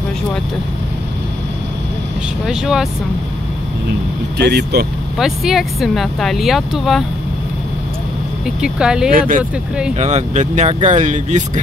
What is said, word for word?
Važiuoti išvažiuosim. Iki ryto. Pasieksime tą Lietuvą iki Kalėdų tikrai. Bet negali viską